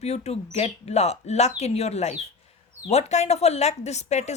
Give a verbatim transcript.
you to get luck in your life. What kind of a luck this pet is